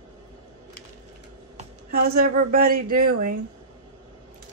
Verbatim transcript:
How's everybody doing?